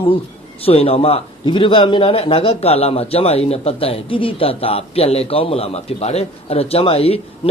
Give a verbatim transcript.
မှုဆိုရင်တော့မှဒီဗီဒီယိုဖိုင်မြင်တာနဲ့အနာဂတ်ကာလမှာကျမကြီးနဲ့ပတ်သက်ရင်တိတိတတ်တာပြန်လဲကောင်းမလာမှာဖြစ်ပါတယ်အဲ့တော့ကျမကြီး